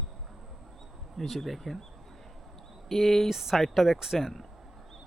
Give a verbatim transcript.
এই যে দেখেন এই সাইডটা দেখছেন,